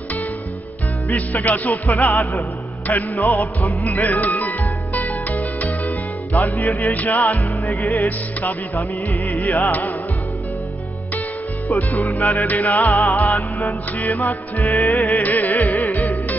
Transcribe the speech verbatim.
vista sopranata e non per me. Dagli dieci anni che sta vita mia, per tornare di un anno insieme a te.